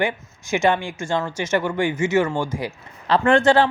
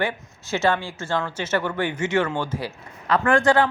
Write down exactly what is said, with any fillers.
সেটা আমি একটু জানার চেষ্টা করব এই ভিডিওর মধ্যে। আপনারা যারা